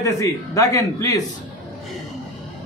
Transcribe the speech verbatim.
দেখেন প্লিজ।